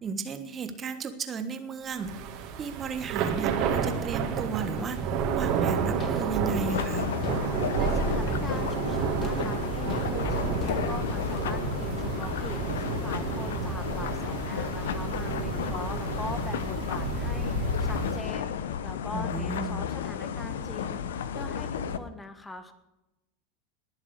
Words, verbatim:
อย่างเช่นเหตุการณ์ฉุกเฉินในเมืองทีมบริหารเนี่ยควรจะเตรียมตัวหรือว่าวางแผนรับมือยังไงอะคะในสถานการณ์ฉุกเฉินนะคะที่ในพื้นที่เนี่ยก็มักจะตั้งทีมเฉพาะกิจหลายคนจากหลายสายงานนะคะมาวิเคราะห์แล้วก็แบ่งบทบาทให้ชัดเจนแล้วก็เตรียมซ้อมสถานการณ์จริงเพื่อให้ทุกคนนะคะ